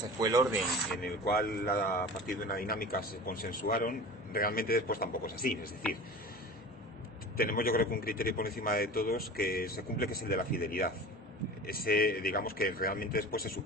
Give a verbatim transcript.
Fue el orden en el cual, a partir de una dinámica, se consensuaron. Realmente después tampoco es así. Es decir, tenemos yo creo que un criterio por encima de todos que se cumple, que es el de la fidelidad. Ese, digamos que realmente después se supone